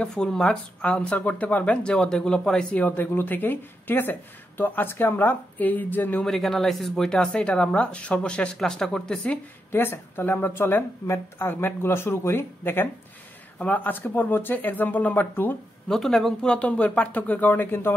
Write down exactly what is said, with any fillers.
Full marks answer করতে পারবেন যে অধ্যায়গুলো পড়াইছি এই অধ্যায়গুলো থেকেই। ঠিক আছে, তো আজকে আমরা এই যে নিউমেরিক অ্যানালাইসিস বইটা আছে এটার আমরা সর্বশেষ ক্লাসটা করতেছি। ঠিক আছে, তাহলে আমরা চলেন ম্যাথ ম্যাথগুলো শুরু করি। দেখেন আমরা আজকে পড়বো হচ্ছে এক্সাম্পল নাম্বার টু, নতুন এবং পুরাতন বইয়ের পার্থক্যের কারণে কিন্তু